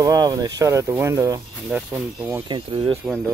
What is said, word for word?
Off and they shot at the window, and that's when the one came through this window.